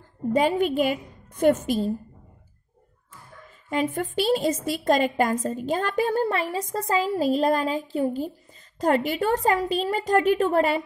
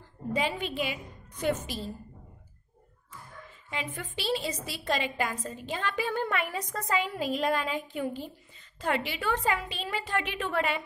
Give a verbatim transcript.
Then we get fifteen. And fifteen is the correct answer. यहाँ पे हमें minus का साइन नहीं लगाना है क्योंकि थर्टी टू और सेवनटीन में थर्टी टू बड़ा है,